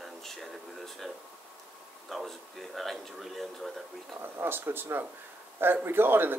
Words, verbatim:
and shared it with us. Uh, that was, I really enjoyed that week. Oh, that's good to know. Uh, regarding the